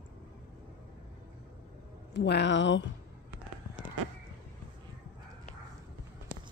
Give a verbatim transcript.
Wow.